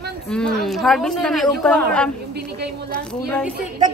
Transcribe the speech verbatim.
Mm, harvest na may upang. Yung binigay mo last year.